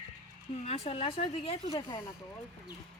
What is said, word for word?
আসলে আসলে দিকে একটু দেখায় না তো অল্প